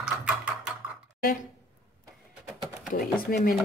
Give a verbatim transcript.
तो इसमें मैंने